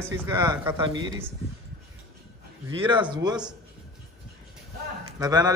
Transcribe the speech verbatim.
Fiz com a Tamires, vira as duas, nós vai analisar.